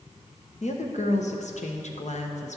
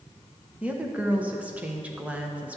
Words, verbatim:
The other girls exchange glances